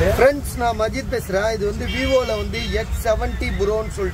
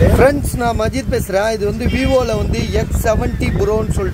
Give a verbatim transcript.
Friends, நான் மஜித் பேசுகிறேன். இது வந்து விவோவில் வந்து எக்ஸ் செவன்ட்டி ப்ரோன்னு சொல்லிட்டு